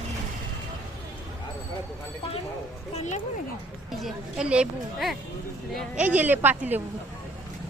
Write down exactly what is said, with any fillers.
লেবু এই যে পাতি লেবু